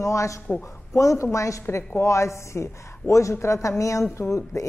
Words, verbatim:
diagnóstico quanto mais precoce, hoje o tratamento